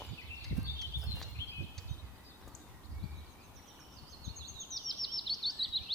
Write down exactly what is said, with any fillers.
(no speech)